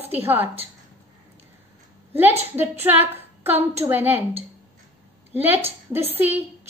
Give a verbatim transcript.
the heart. Let the track come to an end. Let the sea